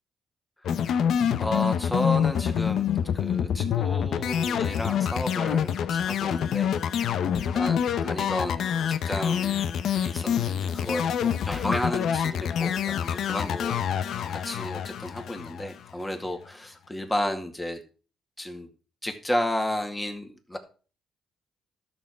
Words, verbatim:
어 저는 지금 그 친구들이랑 사업을 하고 있는데 일단 다니던 직장이 있었는데 그걸 그냥 병행하는 친구도 있고 나중에 그만두고 같이 어쨌든 하고 있는데 아무래도 그 일반 이제 지금 직장인 라